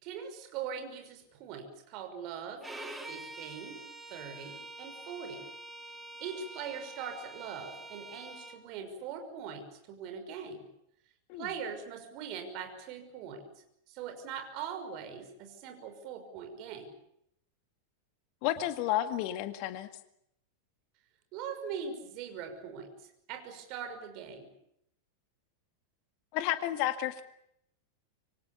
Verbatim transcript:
Tennis scoring uses points called love, fifteen, thirty, and forty. Each player starts at love and aims to win four points to win a game. Players must win by two points, so it's not always a simple four-point game. What does love mean in tennis? Love means zero points at the start of the game. What happens after